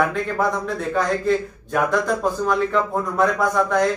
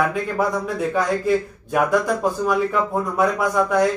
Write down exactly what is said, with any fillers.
जानने के बाद हमने देखा है कि ज्यादातर पशु मालिक का फोन हमारे पास आता है